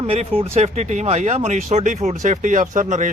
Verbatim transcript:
ਮੇਰੀ food safety team ਆਈ ਆ, Manish Sodhi food safety ਅਫਸਰ, ਨਰੇਸ਼